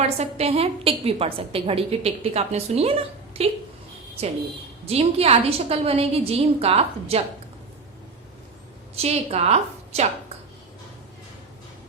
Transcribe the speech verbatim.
पढ़ सकते हैं, टिक भी पढ़ सकते हैं। घड़ी की टिक टिक आपने सुनी है ना, ठीक। चलिए, जीम की आधी शक्ल बनेगी जीम काफ जक, चे काफ चक,